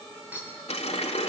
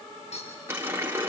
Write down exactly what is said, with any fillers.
(no speech)